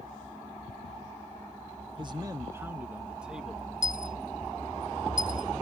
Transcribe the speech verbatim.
His men pounded on the table.